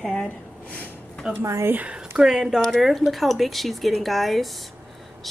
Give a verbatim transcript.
Pad of my granddaughter. Look how big she's getting, guys.